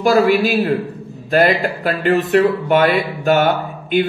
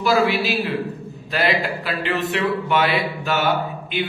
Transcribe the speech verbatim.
supervening that conducive by the